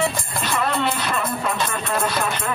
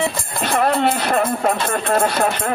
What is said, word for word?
স্বামী সন্তান শ্বশুর শাশুড়ি